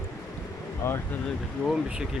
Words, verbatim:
Ağaçları yoğun bir şekilde